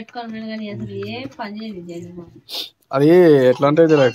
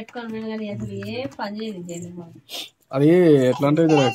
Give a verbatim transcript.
పెట్టుకొని కానీ అసలు ఏం పని చేయదు. అది ఎట్లా అంటే